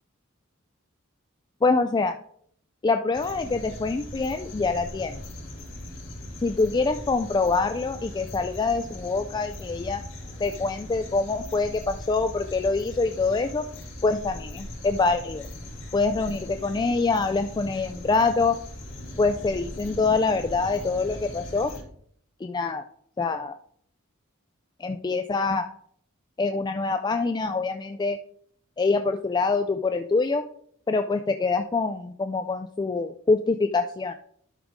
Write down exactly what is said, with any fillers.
Pues o sea, la prueba de que te fue infiel ya la tienes. Si tú quieres comprobarlo y que salga de su boca y que ella te cuente cómo fue, qué pasó, por qué lo hizo y todo eso, pues también es, es válido. Puedes reunirte con ella, hablas con ella un rato, pues se dicen toda la verdad de todo lo que pasó y nada, o sea, empieza en una nueva página, obviamente ella por su lado, tú por el tuyo, pero pues te quedas con, como con su justificación.